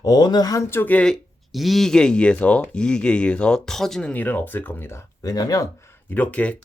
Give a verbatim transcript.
어느 한쪽의 이익에 의해서 이익에 의해서 터지는 일은 없을 겁니다. 왜냐하면 이렇게